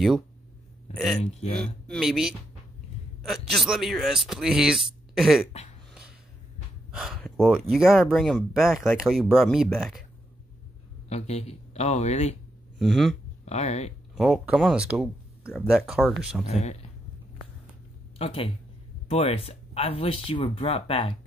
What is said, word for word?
You? I think, uh, yeah. Maybe. Uh, just let me rest, please. Well, you gotta bring him back like how you brought me back. Okay. Oh, really? Mm-hmm. Alright. Well, come on, let's go grab that card or something. All right. Okay. Boris, I wish you were brought back.